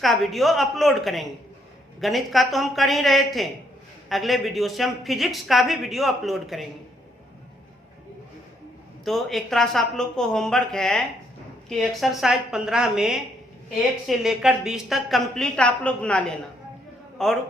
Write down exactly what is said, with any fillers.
का video upload करेंगे। गणित का तो हम कर ही रहे थे, अगले वीडियो से हम फिजिक्स का भी वीडियो अपलोड करेंगे। तो एक तरह से आप लोग को होमवर्क है कि एक्सरसाइज पंद्रह में एक से लेकर बीस तक कंप्लीट आप लोग बना लेना, और